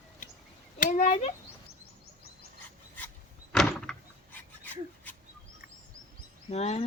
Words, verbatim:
E nerede? Ne?